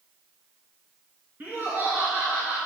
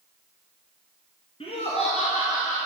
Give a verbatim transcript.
(no speech)